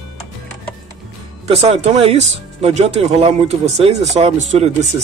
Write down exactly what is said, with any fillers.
Pessoal, então é isso. Não adianta enrolar muito vocês, é só a mistura desses